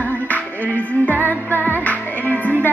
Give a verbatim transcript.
It isn't that bad, it isn't that